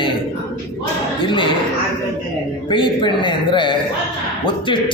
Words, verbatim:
ಇಲ್ಲಿ ಪೈ ಪೆಣ್ಣೆ ಅಂದರೆ ಒತ್ತಿಷ್ಟು